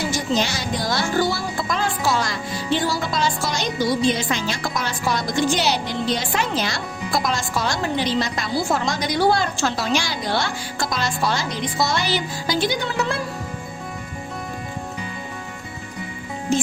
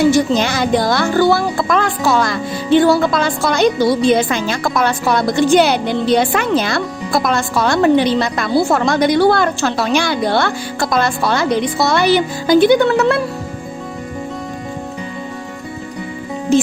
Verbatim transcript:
Selanjutnya adalah ruang kepala sekolah. Di ruang kepala sekolah itu biasanya kepala sekolah bekerja dan biasanya kepala sekolah menerima tamu formal dari luar. Contohnya adalah kepala sekolah dari sekolah lain. Lanjut ya teman-teman.